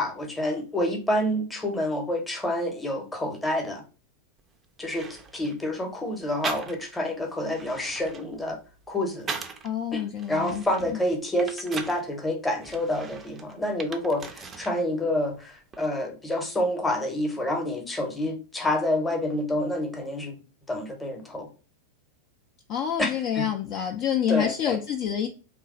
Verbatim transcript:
啊，我全我一般出门我会穿有口袋的，就是比比如说裤子的话，我会穿一个口袋比较深的裤子，哦，然后放在可以贴自己大腿可以感受到的地方。那你如果穿一个呃比较松垮的衣服，然后你手机插在外边的兜，那你肯定是等着被人偷。哦，这个样子啊，就你还对是有自己的一